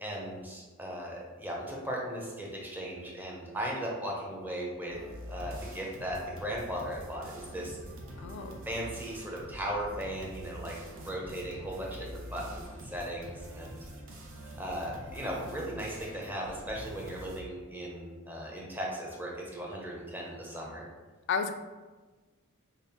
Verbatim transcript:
And, uh, yeah, we took part in this gift exchange, and I ended up walking away with, uh, the gift that the grandfather had bought. It was this fancy sort of tower fan, you know, like, rotating, a whole bunch of different buttons and settings, and, uh, you know, really nice thing to have, especially when you're living in, uh, in Texas, where it gets to one hundred ten in the summer. I was